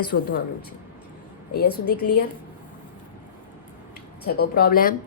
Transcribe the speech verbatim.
શોધવાનું છે. અહીંયા સુધી ક્લિયર છે કોઈ પ્રોબ્લેમ?